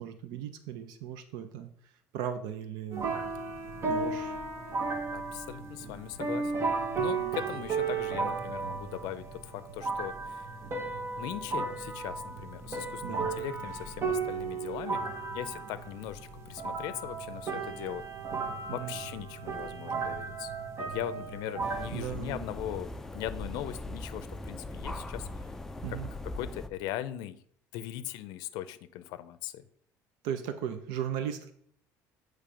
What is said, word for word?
может убедить, скорее всего, что это правда или ложь. Абсолютно с вами согласен. Но к этому еще также я, например, могу добавить тот факт, то, что нынче, сейчас, например, с искусственным интеллектом и со всеми остальными делами, если так немножечко присмотреться вообще на все это дело, вообще ничему невозможно довериться. Вот я вот, например, не вижу ни одного, ни одной новости, ничего, что в принципе есть сейчас, как какой-то реальный доверительный источник информации. То есть такой журналист